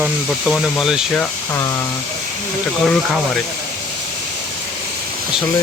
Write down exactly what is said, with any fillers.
বর্তমানে মালয়েশিয়া একটা গরুর খামারে আসলে